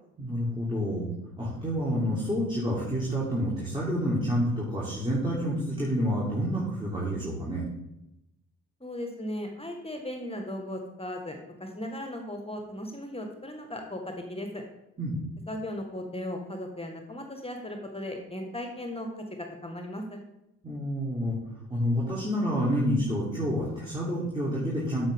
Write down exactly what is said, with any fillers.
なるほど。あ、では、あの、装置が普及した後も手作業でのキャンプとか自然体験を続けるにはどんな工夫がいいでしょうかね。そうですね。あえて便利な道具を使わず、昔ながらの方法を楽しむ日を作るのが効果的です。うん。手作業の工程を家族や仲間とシェアすることで、原体験の価値が高まります。おーあの、私なら年に一度、今日は手作業だけでキャン